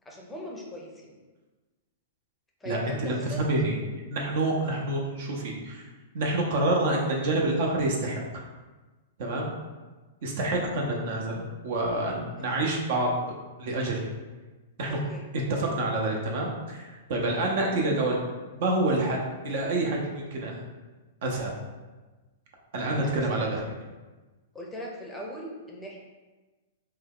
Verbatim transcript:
عشان هم مش كويسين. لأ، فيبقى أنتِ لم التفسير تفهميني، نحن نحن شوفي، نحن قررنا أن الجانب الآخر يستحق، تمام؟ يستحق أن نتنازل وأن نعيش بعض لأجله، نحن أوكي. اتفقنا على ذلك، تمام؟ طيب الآن نأتي إلى جوال ما هو الحل؟ إلى أي حد يمكن أن أذهب؟ الآن نتكلم بُص، على ذلك. قُلت لك في الأول إن إح